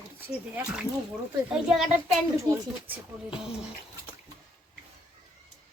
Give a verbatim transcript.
সে দেখ আমিও বড় তো এই জায়গাটা প্যান ঢুকিয়েছি করে দাও